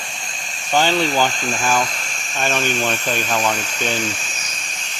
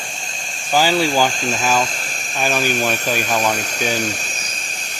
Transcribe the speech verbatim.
Finally walked in the house. I don't even want to tell you how long it's been.